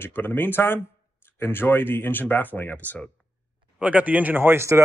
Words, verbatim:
But in the meantime, enjoy the engine baffling episode. Well, I got the engine hoisted up.